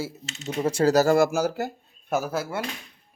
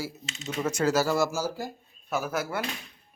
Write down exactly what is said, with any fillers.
দুটোকে ছেড়ে দেখাবে আপনাদেরকে, সাথে থাকবেন।